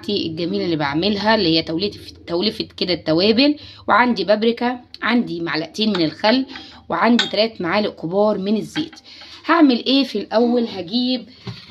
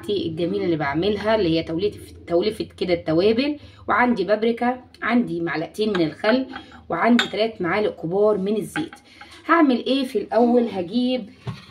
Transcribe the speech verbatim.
الجميله اللي بعملها اللي هي توليفه توليفه كده التوابل. وعندي بابريكا، عندي معلقتين من الخل، وعندي ثلاث معالق كبار من الزيت. هعمل ايه في الاول؟ هجيب